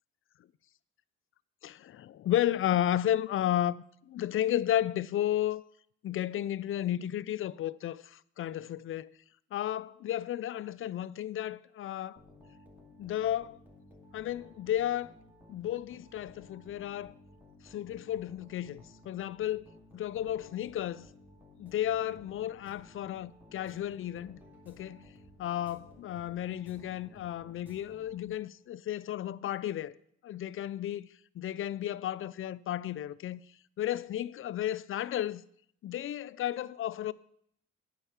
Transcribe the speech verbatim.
Well, uh, Asim, uh, the thing is that before getting into the nitty-gritties of both of kinds of footwear, uh, we have to under- understand one thing that uh, the, I mean, they are both these types of footwear are suited for different occasions. For example, to talk about sneakers, they are more apt for a casual event. Okay, uh, uh, wherein you can uh, maybe uh, you can s- say sort of a party wear. They can be they can be a part of your party wear. Okay, whereas sneak uh, whereas sandals, they kind of offer